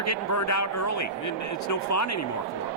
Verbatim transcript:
Getting burned out early, and it's no fun anymore for them.